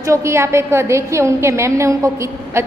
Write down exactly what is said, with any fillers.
जो कि आप एक देखिए उनके मैम ने उनको